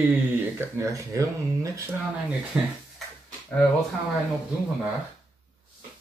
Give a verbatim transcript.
Ik heb nu echt helemaal niks gedaan en niks. Uh, wat gaan wij nog doen vandaag?